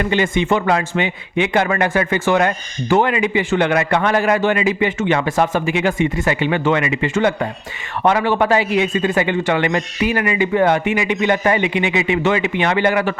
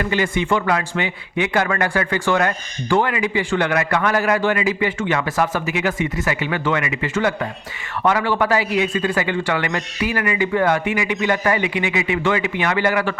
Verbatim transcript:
के लिए सी four plants में एक कार्बन डाइऑक्साइड फिक्स हो रहा है, दो N A D P H two लग रहा है। कहां लग रहा है दो N A D P H two? यहां पे साफ साफ दिखेगा सी थ्री साइकिल में दो N A D P H two लगता है। और हम लोग को पता है कि एक सी थ्री साइकिल को चलाने में तीन एन ए डी पी तीन ए टी पी लगता है, लेकिन एक दो ए टी पी यहां भी लग रहा है, तो